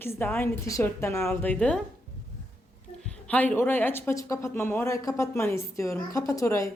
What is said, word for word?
İkisi de aynı tişörtten aldıydı. Hayır, orayı açıp açıp kapatmam. Orayı kapatmanı istiyorum. Kapat orayı.